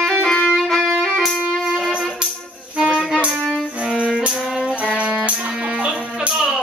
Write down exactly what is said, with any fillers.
(no speech)